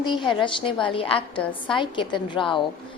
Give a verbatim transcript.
है रचने वाली एक्टर साई केतन राव